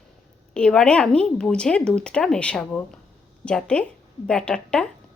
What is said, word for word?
এবারে আমি বুঝে দুধটা মেশাবো যাতে ব্যাটারটা